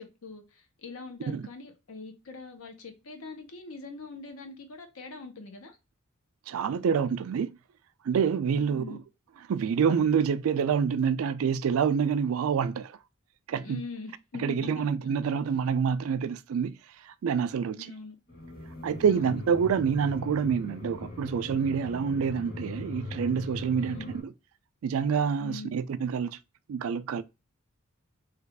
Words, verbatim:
చెప్తూ ఇలా ఉంటారు. హ్మ్. కానీ ఇక్కడ వాళ్ళు చెప్పేదానికి, నిజంగా ఉండేదానికి కూడా తేడా ఉంటుంది గదా! చాలా తేడా ఉంటుంది. అంటే వీళ్ళు హ్మ్. వీడియో ముందు చెప్పేదెలా ఉంటుందంటే, ఆ టేస్ట్ ఎలా ఉన్నా గాని వావ్! అంటారు. కానీ హ్మ్. అక్కడికెళ్ళి మనం తిన్న తర్వాత మనకు మాత్రమే తెలుస్తుంది దాని అసలు రుచి. అవును. అయితే ఇదంతా గూడా నేను అనుకోవడం ఏంటంటే, ఒకప్పుడు సోషల్ మీడియా ఎలా ఉండేదంటే, ఈ ట్రెండ్ సోషల్ మీడియా హ్మ్. ట్రెండ్ నిజంగా హ్మ్. స్నేహితుడిని కలుచు కలు కల్